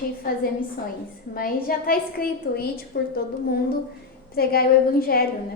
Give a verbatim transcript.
de fazer missões, mas já está escrito, ide por todo mundo, pregar o evangelho, né?